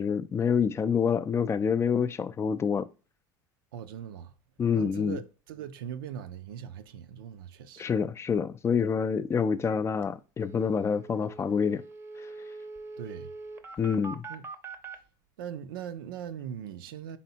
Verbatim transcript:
就是没有以前多了，没有感觉没有小时候多了。哦，真的吗？那这嗯嗯，个这个全球变暖的影响还挺严重的，确实。是的，是的，所以说要不加拿大也不能把它放到法规里。对，嗯。那那那你现在